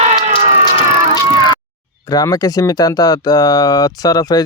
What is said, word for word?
ಗ್ರಾಮಕ್ಕೆ ಸೀಮಿತ ಅಂತ ಹತ್ತು ಸಾವಿರ ಪ್ರೈಸ್